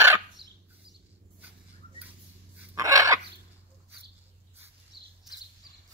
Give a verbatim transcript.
(no speech)